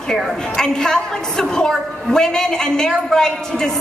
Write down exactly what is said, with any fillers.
care, and Catholics support women and their right to decide